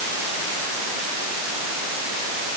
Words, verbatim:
(no speech)